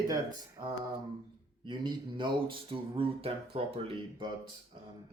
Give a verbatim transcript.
that um, you need nodes to route them properly, but um,